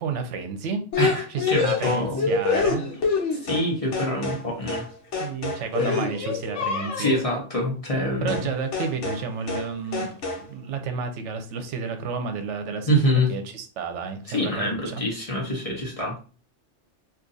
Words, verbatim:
O una frenzy. Ci Sì, una può frenziare. sì, che però non può Sì, cioè quando mai ci usi la Sì, frenzy. esatto, cioè Però già da qui vedi, diciamo, il, mm, la tematica, la- lo stile della croma della, della skin Mhm. che ci sta, dai, Sì, sembra non è carina. bruttissima, sì, sì, ci sta.